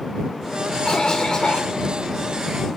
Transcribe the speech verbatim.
(no speech)